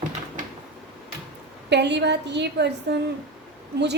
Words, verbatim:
पहली बात ये पर्सन मुझे